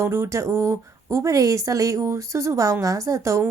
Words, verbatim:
တူတဦးဥပဒေဆယ်လေးဦးစုစုပေါင်းငါးဆယ်သုံး